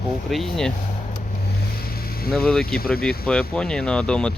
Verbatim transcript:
по Україні. Невеликий пробіг по Японії на одометрі.